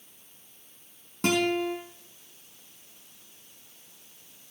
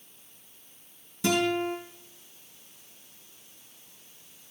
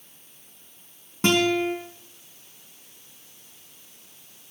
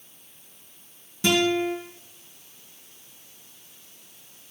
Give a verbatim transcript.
(no speech)